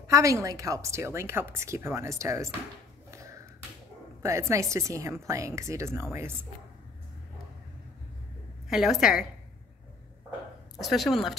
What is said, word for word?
Having Link helps too. Link helps keep him on his toes. But it's nice to see him playing because he doesn't always. Hello, sir. Especially when left